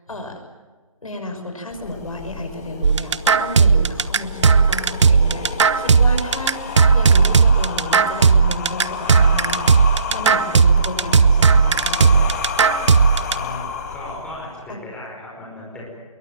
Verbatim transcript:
เอ่อในอนาคตถ้าสมมติว่า เอ ไอ จะเรียนรู้เนี่ยก็ต้องเรียนรู้จากข้อมูลที่เราต้องเข้าใจด้วยคิดว่าถ้าเรียนรู้ด้วยตัวเองมันจะได้เป็นคนที่เราต้องการมันเป็นตัวเองก็อาจจะเป็นไปได้ครับมันเป็น